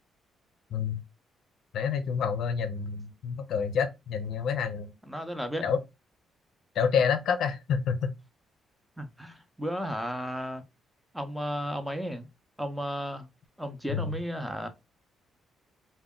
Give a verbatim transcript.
Ừ. Nãy thấy Trung Phòng ờ, nhìn mắc cười chết, nhìn như mấy thằng Nó tức là biết chậu chậu tre đất cất à. bữa hả, ông ờ, ông ấy ông ờ, ông Chiến ông Ừ. ấy hả,